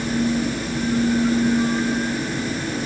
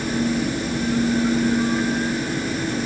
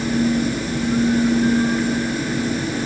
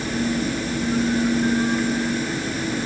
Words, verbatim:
(no speech)